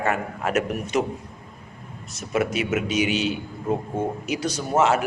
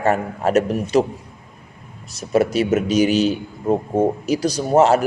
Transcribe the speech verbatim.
akan ada bentuk seperti berdiri, ruku, itu semua adalah